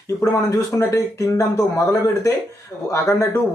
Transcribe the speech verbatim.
ఇప్పుడు మనం చూసుకున్నట్టే కింగ్డమ్తో మొదలు పెడితే అఖండ టూ